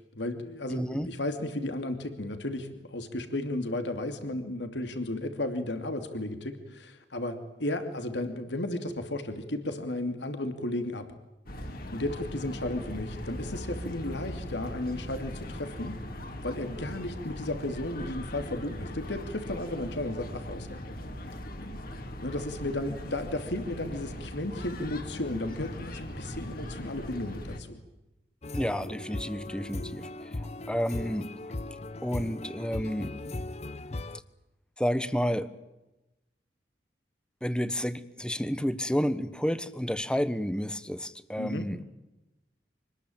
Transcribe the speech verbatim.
Weil also, Mhm. ich weiß nicht, wie die anderen ticken. Natürlich aus Gesprächen und so weiter weiß man natürlich schon so in etwa, wie dein Arbeitskollege tickt. Aber er also dein wenn man sich das mal vorstellt, ich gebe das an einen anderen Kollegen ab und der trifft diese Entscheidung für mich, dann ist es ja für ihn leichter, eine Entscheidung zu treffen, weil er gar nicht mit dieser Person in diesem Fall verbunden ist. Der der trifft dann einfach eine Entscheidung und sagt: „Ach, raus damit." Ne, das ist mir dann da da fehlt mir dann dieses Quäntchen Emotion. Da gehört auch so 'n bisschen emotionale Bindung mit dazu. Ja, definitiv, definitiv. Ähm, und, ähm, sage ich mal, wenn du jetzt sag zwischen Intuition und Impuls unterscheiden müsstest, ähm, Mhm.